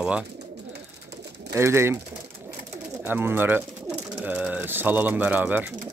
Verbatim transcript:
Hava. Evdeyim. Hem bunları e, salalım beraber.